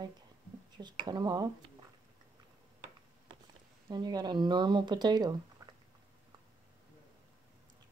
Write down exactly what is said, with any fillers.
Like, just cut them off. Then you got a normal potato.